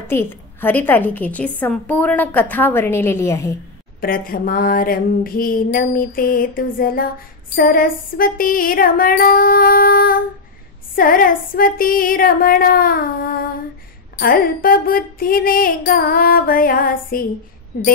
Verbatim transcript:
हरितालिकेची संपूर्ण कथा वर्णिलेली आहे। प्रथमारंभी नमिते तुझला सरस्वती रमणा, सरस्वती रमणा, अल्पबुद्धीने गावयासी